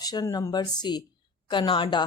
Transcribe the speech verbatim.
Option number C Canada.